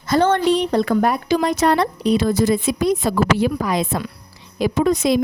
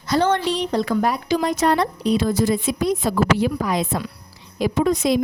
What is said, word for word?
Hello అండి, welcome back to my channel. ఈరోజు recipe సగ్గుబియ్యం పాయసం. ఎప్పుడు సేమ్